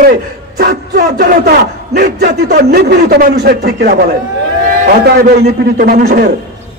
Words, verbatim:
ছাত্র জনতা নির্যাতিত নিপীড়িত মানুষের ঠিক কিনা বলেন। অতএব এই নিপীড়িত মানুষের